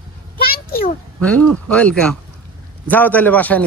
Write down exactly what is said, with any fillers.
Thank you, welcome. যাও তাহলে বাসায়।